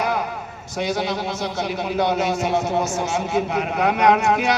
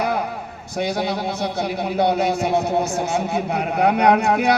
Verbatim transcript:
सैयदना मूसा कलीमुल्लाह अलैहि सलातो व सलाम की बारगाह में अर्ज किया।